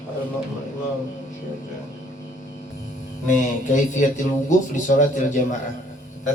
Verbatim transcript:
Nih kaifiyatul wuguf di sholatil jamaah.